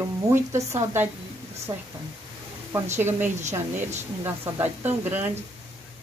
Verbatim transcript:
Muita saudade do sertão. Quando chega mês de janeiro, me dá uma saudade tão grande.